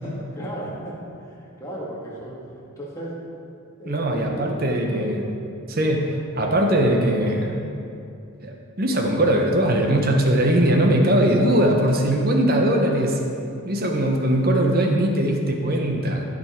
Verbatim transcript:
Claro, claro, porque eso, entonces, No, y aparte de que, sí, aparte de que Luisa concuerda virtual, el muchacho de la India, no me cabe duda, por cincuenta dólares. Lo hizo como con coro virtual y ni te diste cuenta.